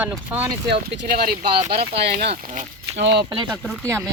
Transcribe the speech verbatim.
नुकसान इतने पिछले बारी बर्फ आया ना प्लेट रुटियां